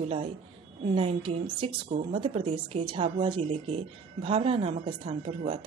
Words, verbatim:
जुलाई उन्नीस सौ छह को मध्य प्रदेश के झाबुआ जिले के भावरा नामक स्थान पर हुआ था।